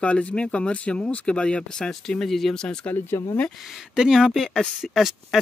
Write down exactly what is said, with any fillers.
College में, commerce Jammu, उसके बाद यहाँ पे साइंस स्ट्रीम में जी G M science college Jammu में। देन यहाँ पे एस एस